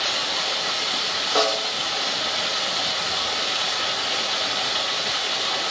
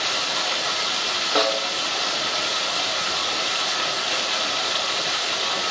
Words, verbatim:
(no speech)